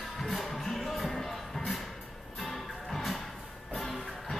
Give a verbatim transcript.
(no speech)